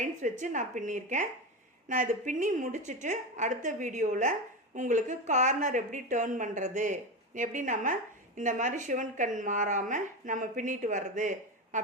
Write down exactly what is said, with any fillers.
Lines வச்சு நான் பின்னியிருக்கேன். நான் இது பின்னி முடிச்சுட்டு அடுத்த வீடியோவில் உங்களுக்கு கார்னர் எப்படி டேர்ன் பண்ணுறது, எப்படி நம்ம இந்த மாதிரி சிவன் கண் மாறாமல் நம்ம பின்னிட்டு வர்றது